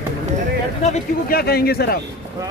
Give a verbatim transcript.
क्या कहेंगे सर आप?